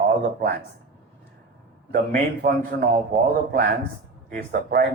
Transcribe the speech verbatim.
all the plants. The main function of all the plants is the primary